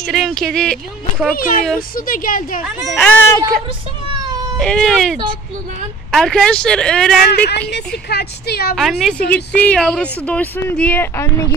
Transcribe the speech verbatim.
Göstereyim, kedi korkuyor. Yavrusu da geldi arkadaşlar. Aa, yavrusu mu? Evet. Çok tatlı lan. Arkadaşlar öğrendik. Aa, annesi kaçtı, yavrusu annesi gitti, yavrusu diye. Yavrusu doysun diye anne gitti.